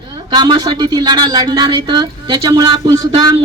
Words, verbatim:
कामासाठी ती लढा लढणार आहेत. त्याच्यामुळे आपण सुद्धा